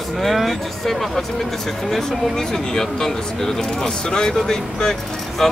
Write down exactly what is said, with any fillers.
で実際まあ初めて説明書も見ずにやったんですけれども、まあ、スライドでいっかいあ